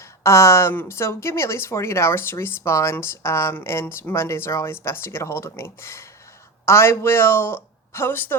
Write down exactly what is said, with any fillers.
Um, so give me at least forty-eight hours to respond, um, and Mondays are always best to get a hold of me. I will post those